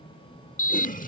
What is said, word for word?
(no speech)